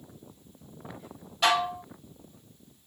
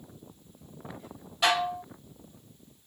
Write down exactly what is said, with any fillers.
(no speech)